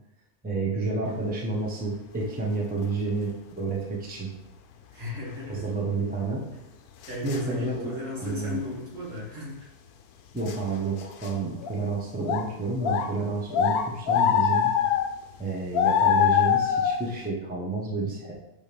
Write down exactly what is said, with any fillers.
e, güzel arkadaşıma nasıl eklem yapabileceğini öğretmek için hazırladım bir tane. Kendisi toleransları sen unutma da. Yok abi yok. Ben toleransları unutuyorum. Ben toleransı unutursam bizim e, yapabileceğimiz hiçbir şey kalmaz ve biz hep